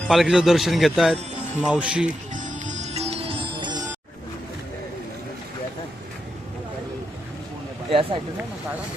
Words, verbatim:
पालखीचं दर्शन घेत आहेत मावशी.